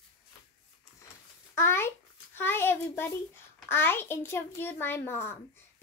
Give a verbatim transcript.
I, hi everybody, I interviewed my mom.